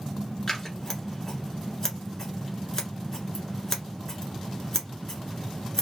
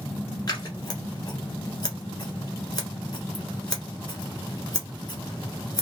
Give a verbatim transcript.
(no speech)